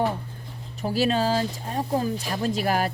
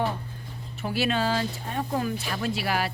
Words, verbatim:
저기는 조금 잡은 지가